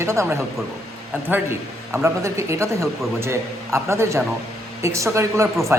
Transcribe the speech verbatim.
সেটাতে আমরা হেল্প করবো। অ্যান্ড থার্ডলি আমরা আপনাদেরকে এটাতে হেল্প করবো যে আপনাদের যেন এক্সট্রা কারিকুলার প্রোফাইল